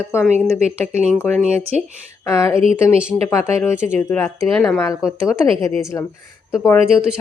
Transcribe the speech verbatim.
দেখো আমি কিন্তু বেডটা ক্লিন করে নিয়েছি। আর এদিকে তো মেশিনটা পাতায় রয়েছে, যেহেতু রাত্রিবেলা না মাল করতে করতে রেখে দিয়েছিলাম। তো পরে যেহেতু